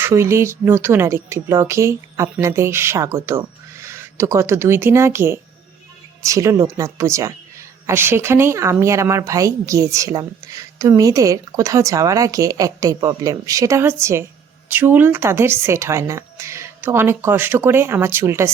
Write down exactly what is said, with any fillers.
শৈলীর নতুন আরেকটি ব্লগে আপনাদের স্বাগত। তো গত দুই দিন আগে ছিল লোকনাথ পূজা, আর সেখানেই আমি আর আমার ভাই গিয়েছিলাম। তো মেয়েদের কোথাও যাওয়ার আগে একটাই প্রবলেম, সেটা হচ্ছে চুল তাদের সেট হয় না। তো অনেক কষ্ট করে আমার চুলটা